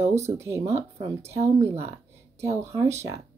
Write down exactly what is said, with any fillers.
those who came up from Tel Melah, Tel Harsha,